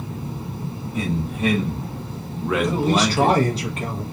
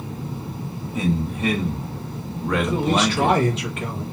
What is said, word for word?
and hadn't read blanket. At least try answer Kelly.